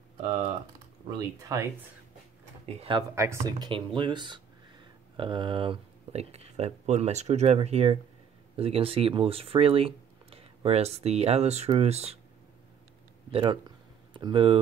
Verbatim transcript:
uh, really tight. They have actually came loose. Uh, like if I put my screwdriver here, as you can see, it moves freely, whereas the other screws, they don't move.